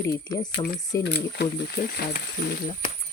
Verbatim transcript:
ರೀತಿಯ ಸಮಸ್ಯೆ ನಿಮಗೆ ಕೊಡಲಿಕ್ಕೆ ಸಾಧ್ಯ ಇಲ್ಲ.